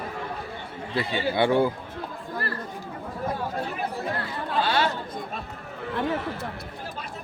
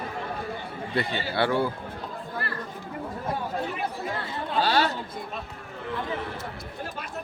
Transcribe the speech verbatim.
দেখি আরো